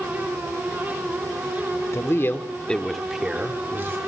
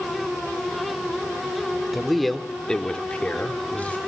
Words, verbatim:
W, it would appear,